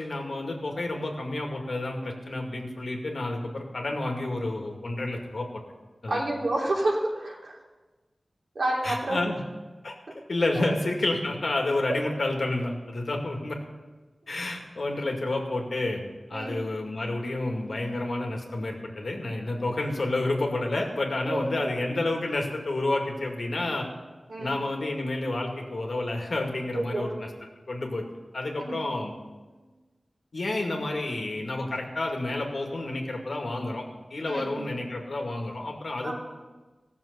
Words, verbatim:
நாம வந்து தொகை ரொம்ப கம்மியா போட்டது தான் பிரச்சனை அப்படின்னு சொல்லிட்டு, நான் அதுக்கப்புறம் கடன் வாங்கி ஒரு ஒன்றரை லட்சம் ரூபாய் போட்டேன் அதுல. ஐய்யய்யோ! சாரிங்க அப்புறம்? இல்ல, இல்ல சிரிக்கல. அது ஒரு அடிமுட்டாள்தனம் தான். அதுதான் உண்மை. ஒன்றரை லட்சம் ரூபாய் போட்டு, அது ம். மறுபடியும் பயங்கரமான நஷ்டம் ஏற்பட்டது. நான் என்ன தொகைன்னு சொல்ல விருப்பப்படல. பட் ஆனா வந்து ம். அது எந்த அளவுக்கு நஷ்டத்த உருவாக்குச்சு அப்படின்னா, ம். நாம வந்து இனிமேலு வாழ்க்கைக்கு உதவல அப்படிங்கிற மாரி அச்சச்சோ! ஒரு நஷ்டத்துக்கு கொண்டு போச்சு. ம். அதுக்கப்புறம் ஏன் இந்த மாரி நம்ம கரெக்ட்டா அது மேல போகும்னு நெனைக்கிறப்ப தான் வாங்குறோம். கீழ ம். வரும்னு நெனைக்கிறப்ப தான் வாங்குறோம். அப்புறம் அது ஆ.